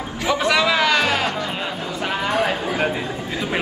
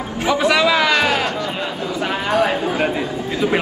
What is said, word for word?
Oh pesawat. Salah itu berarti. Itu